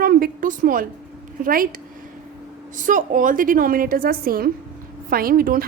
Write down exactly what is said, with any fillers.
from big to small, right? So all the denominators are same. Fine, we don't